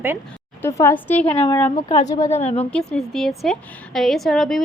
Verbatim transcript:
তো ফার্স্টে এখানে আমার আম্মু কাজু বাদাম এবং কিশমিশ দিয়েছে, এছাড়াও